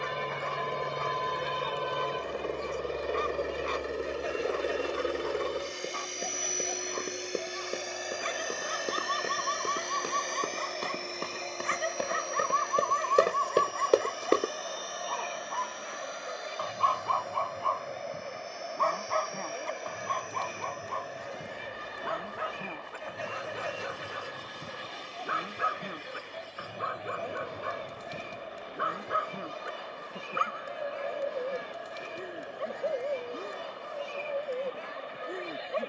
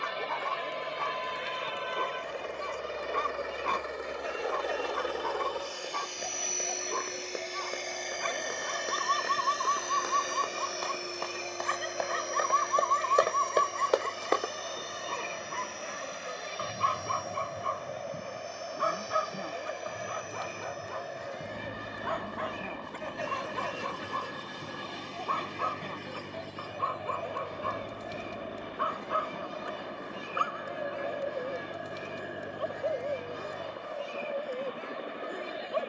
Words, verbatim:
(no speech)